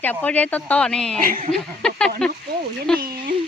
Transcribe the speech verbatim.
จับโปรเจกต์ต่อๆนี่ต่อๆนกกู้ยังไง